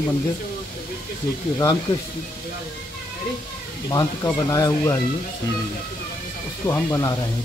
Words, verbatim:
मंदिर जो कि रामकृष्ण महंत का बनाया हुआ है ये, उसको हम बना रहे हैं।